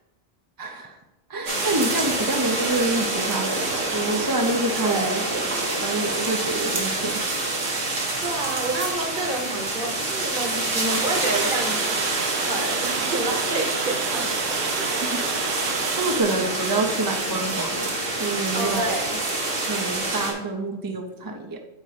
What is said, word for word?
那你这样比较没注意力其他的，你突然就出来，然后你会觉得有点。对啊，我那时候真的想说，你们你们不会觉得这样子很浪费钱吗？他们可能主要是来观光，所以每个嗯大家的目的都不太一样。